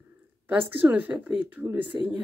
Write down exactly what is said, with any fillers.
Parce que sur le fait paye tout, le Seigneur.